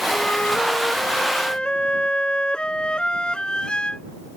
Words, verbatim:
(no speech)